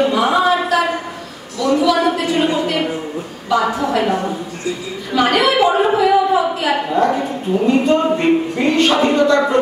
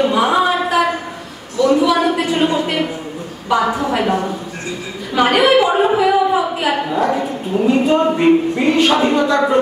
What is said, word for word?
মা আর তার বন্ধু বান্ধবদের জন্য করতে বাধ্য হয় বাবা, মানে ওই বড়লোক হয়ে ওঠা অব্দি। আর তুমি তো দিব্যি স্বাধীনতার